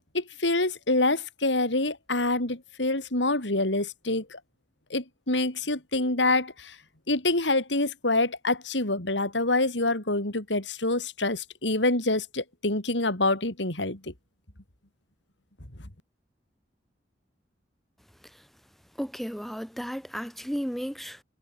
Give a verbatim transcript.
It feels less scary and it feels more realistic. It makes you think that eating healthy is quite achievable, otherwise you are going to get so stressed even just thinking about eating healthy. Okay, wow, that actually makes